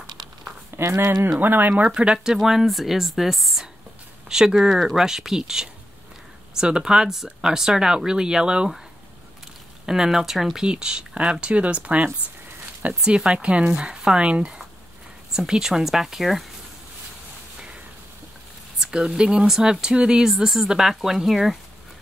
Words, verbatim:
And then one of my more productive ones is this Sugar Rush Peach. So the pods are start out really yellow and then they'll turn peach. I have two of those plants. Let's see if I can find some peach ones back here. Let's go digging. So I have two of these. This is the back one here.